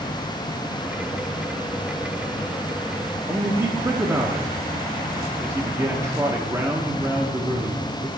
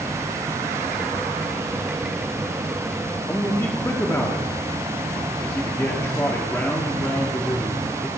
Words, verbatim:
I'm going to be quick about it. As you get trotting round and round the room,